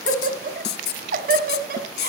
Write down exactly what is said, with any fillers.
(no speech)